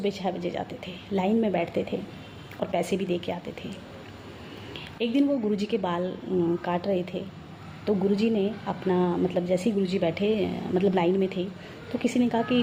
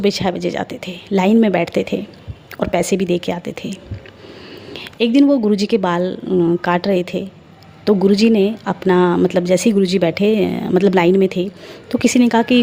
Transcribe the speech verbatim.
सुबह छः बजे जाते थे, लाइन में बैठते थे और पैसे भी दे के आते थे। एक दिन वो गुरुजी के बाल काट रहे थे, तो गुरुजी ने अपना मतलब जैसे ही गुरुजी बैठे मतलब लाइन में थे, तो किसी ने कहा कि